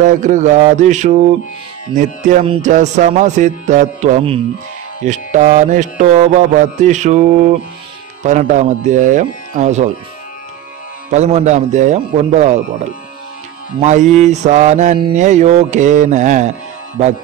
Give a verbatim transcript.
कृगादिषु नित्यं च समसिद्धत्वम् इष्टानिष्टोपपत्तिषु പതിനെട്ടാം അധ്യായം സോറി പതിമൂന്നാം അധ്യായം ഒൻപതാவது പാടൽ മയി സാനന്യയോഗേന ഭക്തി